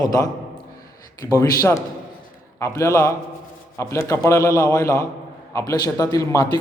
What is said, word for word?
होता की भविष्यात आपल्याला आपल्या कपाळाला लावायला आपल्या शेतातील माती